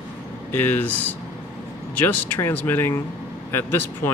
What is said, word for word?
is just transmitting at this point